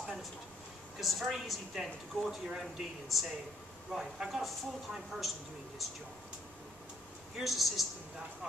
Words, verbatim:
benefit. Because it's very easy then to go to your M D and say, right, I've got a full-time person doing this job. Here's a system that